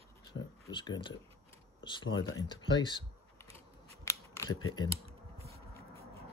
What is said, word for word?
So I'm just going to slide that into place, clip it in.